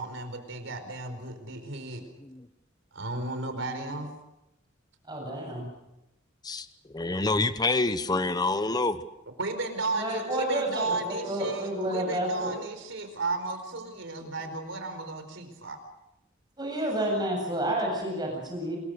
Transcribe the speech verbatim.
on them, but they goddamn good dick head. I don't want nobody else. Oh, damn. I don't know. You Paige, friend. I don't know. We been doing this. We been doing this shit. We been doing this shit for almost two years, baby. What I'm gonna go cheat for? Two years ain't nice. So I got cheat after two years.